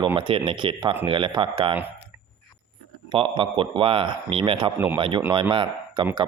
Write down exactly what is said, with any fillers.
รมเทศในเขตภาคเหนือและภาคกลางเพราะปรากฏว่ามีแม่ทัพหนุ่มอายุน้อยมากกำกับ